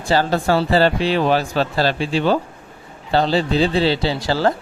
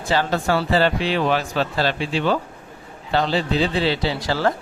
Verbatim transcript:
ultrasound therapy, wax bath therapy দিব, তাহলে ধীরে ধীরে এটা ইনশাল্লাহ